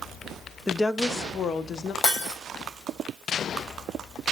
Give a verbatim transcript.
The Douglas squirrel does not...